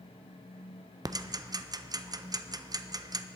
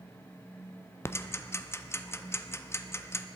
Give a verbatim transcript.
(no speech)